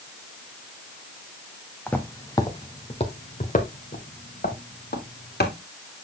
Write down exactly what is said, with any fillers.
(no speech)